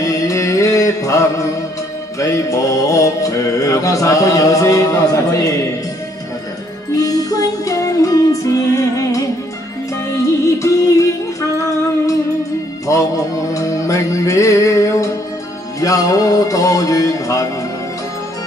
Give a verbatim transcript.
憑你莫長。多謝輝兒老師，多謝輝兒。願君跟謝你變行，同明了有多怨恨。